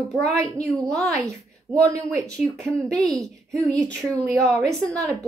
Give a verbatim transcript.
a bright new life, one in which you can be who you truly are. Isn't that a